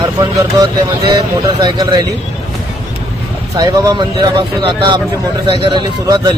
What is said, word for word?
अर्पण करतो ते म्हणजे मोटरसायकल रॅली. साईबाबा मंदिरापासून आता आमची मोटरसायकल रॅली सुरुवात झाली.